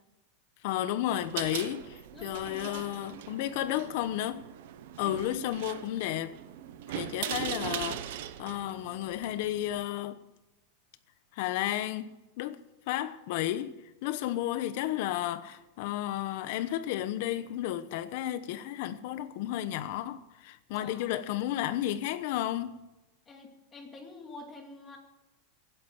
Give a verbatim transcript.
Ờ đúng rồi, Bỉ. Rồi ờ, không biết có Đức không nữa. Ừ, Luxembourg cũng đẹp. Thì chỉ thấy là ờ, mọi người hay đi ờ, Hà Lan, Đức, Pháp, Bỉ, Luxembourg thì chắc là ờ, em thích thì em đi cũng được, tại cái chị thấy thành phố đó cũng hơi nhỏ. Ngoài đi du Ờ, lịch còn muốn làm gì khác nữa không? em, em tính mua thêm